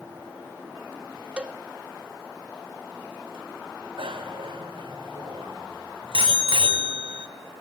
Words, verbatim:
(no speech)